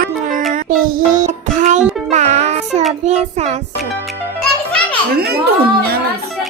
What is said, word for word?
পেহী ঠাই বা চবে চাইছে।